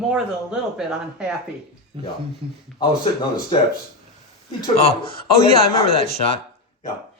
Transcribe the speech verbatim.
More than a little bit unhappy. Yeah. I was sitting on the steps. He took oh, oh yeah, I remember I, that shot. Yeah.